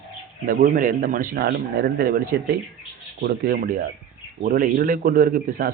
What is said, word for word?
இந்த பூமியில் எந்த மனுஷனாலும் நிரந்தர வெளிச்சத்தை கொடுக்கவே முடியாது. ஒருவேளை இருளை கொண்டு வரைக்கும் பிசாசு